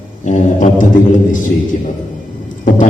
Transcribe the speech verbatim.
പദ്ധതികൾ നിശ്ചയിക്കുന്നത്. അപ്പോൾ